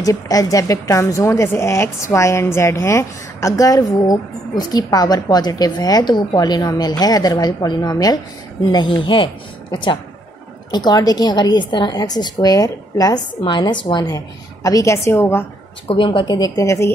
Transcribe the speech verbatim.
जब algebraic terms हों जैसे एक्स वाई एंड जेड हैं, अगर वो उसकी पावर पॉजिटिव है तो वो पॉलिनोमियल है, अदरवाइज पॉलिनोमियल नहीं है। अच्छा, एक और देखें, अगर ये इस तरह x square plus minus one है, अभी कैसे होगा इसको भी हम करके देखते हैं। जैसे